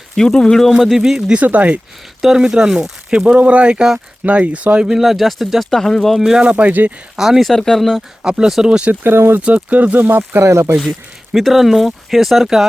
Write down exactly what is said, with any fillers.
YouTube व्हिडिओमध्ये बी दिसत आहे। तर मित्रांनो, हे बरोबर आहे का? नाही, सोयाबीनला जास्तीत जास्त हमीभाव मिळाला पाहिजे आणि सरकारनं आपलं सर्व शेतकऱ्यांवरचं कर्ज माफ करायला पाहिजे। मित्रांनो, हे सरकार